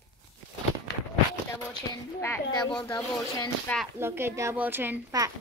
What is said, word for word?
Double chin, fat, double, double chin, fat, look at double chin, fat.